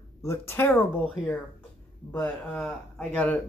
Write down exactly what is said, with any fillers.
look terrible here, but uh, I gotta